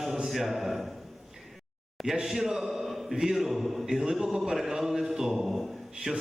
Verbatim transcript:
свята. Я щиро вірю і глибоко переконаний в тому, що